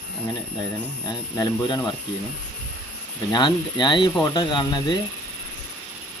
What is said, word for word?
അങ്ങനെ ഇതായതാണ്. ഞാൻ നിലമ്പൂരാണ് വർക്ക് ചെയ്യുന്നത്. അപ്പോൾ ഞാൻ ഞാൻ ഈ ഫോട്ടോ കാണുന്നത്